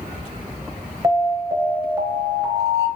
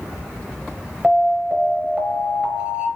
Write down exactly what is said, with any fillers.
(no speech)